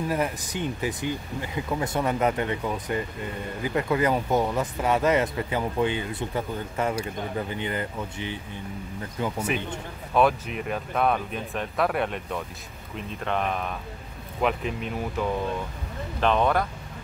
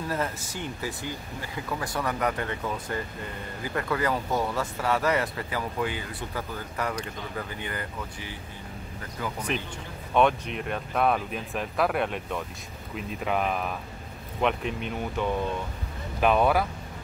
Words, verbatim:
In sintesi, come sono andate le cose? Eh, ripercorriamo un po' la strada e aspettiamo poi il risultato del T A R che dovrebbe avvenire oggi in, nel primo pomeriggio. Sì, oggi in realtà l'udienza del T A R è alle dodici, quindi tra qualche minuto da ora